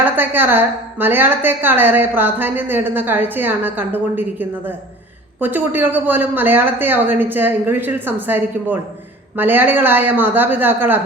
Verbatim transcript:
മലയാളത്തെക്കാളെ മലയാളത്തെക്കാളേറെ പ്രാധാന്യം നേടുന്ന കാഴ്ചയാണ് കണ്ടുകൊണ്ടിരിക്കുന്നത്. കൊച്ചുകുട്ടികൾക്ക് പോലും മലയാളത്തെ അവഗണിച്ച് ഇംഗ്ലീഷിൽ സംസാരിക്കുമ്പോൾ മലയാളികളായ മാതാപിതാക്കൾ